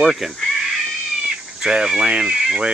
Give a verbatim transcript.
working, which I have laying way